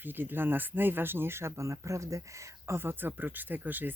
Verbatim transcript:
chwili dla nas najważniejsza, bo naprawdę owoc oprócz tego, że jest